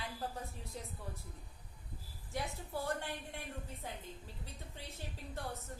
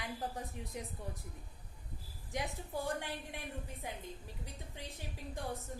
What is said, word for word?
Hand purpose use చేసుకోవచ్చు. ఇది just four ninety nine rupees అండి, మీకు విత్ ఫ్రీ షిప్పింగ్ తో వస్తుంది.